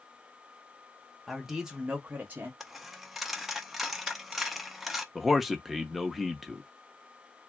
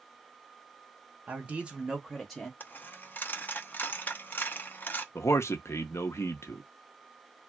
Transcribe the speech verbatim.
Our deeds were no credit to him. The horse had paid no heed to it.